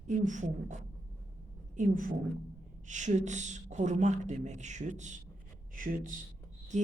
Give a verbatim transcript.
Impfung. Impfung. Schutz, korumak demek schutz. Schutz.